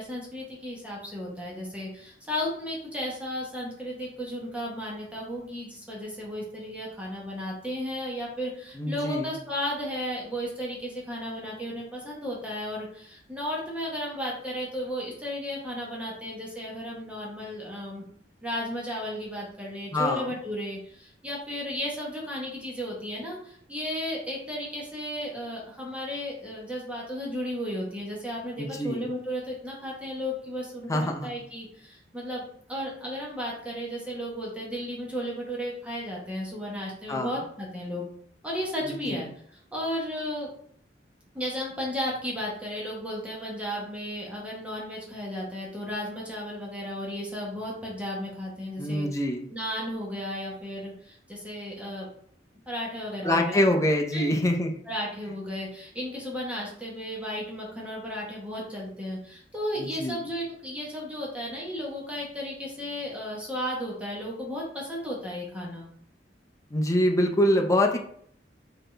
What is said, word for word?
संस्कृति के हिसाब से होता है। जैसे साउथ में कुछ ऐसा सांस्कृतिक कुछ उनका मान्यता होगी जिस वज़ह से वो इस तरीके का खाना बनाते हैं, या फिर लोगों का जी, स्वाद है, वो इस तरीके से खाना बना के उन्हें पसंद होता है। और नॉर्थ में अगर हम बात करें तो वो इस तरीके का खाना बनाते हैं, जैसे अगर हम नॉर्मल अ, राजमा चावल की बात कर लें, हाँ, छोले-भटूरे या फिर ये सब जो खाने की चीज़ें होती हैं ना, ये एक तरीके से अ, हमारे अ, जज़्बातों से जुड़ी हुई होती है। जैसे आपने देखा जी, छोले-भटूरे तो इतना खाते हैं लोग कि बस उनको हाँ, हाँ, लगता है हाँ, कि मतलब। और अगर हम बात करें, जैसे लोग बोलते हैं दिल्ली में छोले-भटूरे खाए जाते हैं सुबह नाश्ते में, बहुत हाँ, खाते हैं लोग, और ये सच भी है। जी, और जैसे हम पंजाब की बात करें, लोग बोलते हैं पंजाब में अगर नॉन-वेज खाया जाता है तो राजमा चावल वग़ैरह और ये सब बहुत पंजाब में खाते हैं। जैसे हुँ, जी, नान हो गया, या फिर जैसे अ, पराठे वग़ैरह हो गया। पराठे हो गए, जी। हुँ, पराठे हो गए, इनके सुबह नाश्ते में व्हाइट मक्खन और पराठे बहुत चलते हैं। तो ये सब जी, जो इन ये सब जो होता है ना, ये लोगों का एक तरीके से अ, स्वाद होता है, लोगों को बहुत पसंद होता है ये खाना। जी, बिल्कुल, बहुत ही